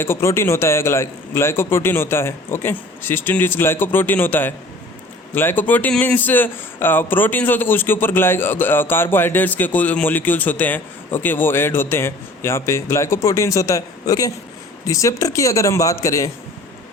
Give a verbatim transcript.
Glycoprotein होता है, ग्लाई ग्लाइकोप्रोटीन होता है ओके, सिस्टीन रिच ग्लाइकोप्रोटीन होता है। ग्लाइकोप्रोटीन मीन्स प्रोटीन्स होते हैं, उसके ऊपर ग्लाई कार्बोहाइड्रेट्स के मॉलिक्यूल्स होते हैं ओके, वो ऐड होते हैं यहाँ पे, ग्लाइकोप्रोटीन्स होता है ओके। रिसेप्टर की अगर हम बात करें